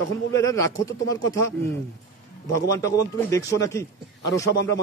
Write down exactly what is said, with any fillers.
তখন বলবে এটা রাখো তো তোমার কথা, ভগবান টগবান তুমি দেখছো নাকি? আর ওসব আমরা